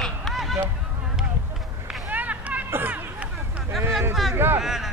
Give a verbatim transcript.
סיגל